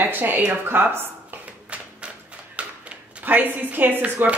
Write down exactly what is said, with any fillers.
Action Eight of Cups. Pisces, Cancer, Scorpio.